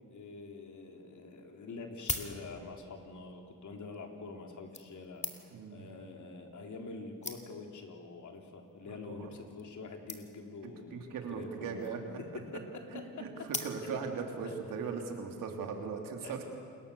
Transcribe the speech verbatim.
آه، اللعب في الشارع مع أصحابنا، كنت بانزل ألعب كورة مع أصحابي في الشارع. آه، أيام الكورة الكاوتش لو عارفها، اللي هي لو لبست في وش واحد دي بتجيب له كيف لو بتجيب ارتجاجة كان في واحد جت في وشه تقريبا لسه في المستشفى لحد دلوقتي